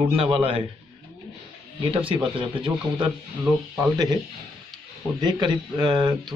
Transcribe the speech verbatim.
उड़ने वाला है। गेटअप सी बात है, जो कबूतर लोग पालते हैं वो देख कर ही